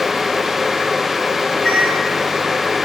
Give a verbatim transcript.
(no speech)